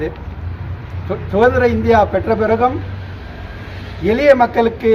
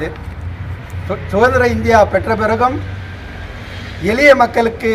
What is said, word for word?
சுதந்திர இந்தியா பெற்ற பிறகும் எளிய மக்களுக்கு